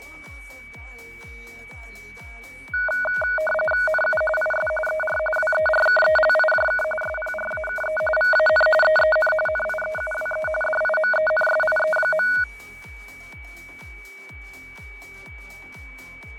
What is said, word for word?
(no speech)